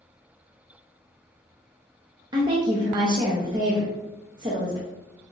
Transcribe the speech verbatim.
I thank you for my share in the favor, said Elizabeth.